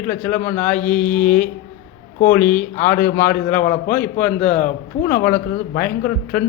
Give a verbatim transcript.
வீட்டில் செல்லமாக நாய், கோழி, ஆடு, மாடு இதெல்லாம் வளர்ப்போம். இப்போ இந்த பூனை வளர்க்குறது பயங்கர ட்ரெண்ட்.